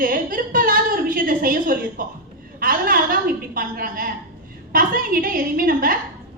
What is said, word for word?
விருப்பமில்லாத ஒரு விஷயத்தை செய்ய சொல்லியிருக்கோம். அதனாலதான் அவங்க இப்படி பண்றாங்க. பசங்க கிட்ட எதையுமே நம்ம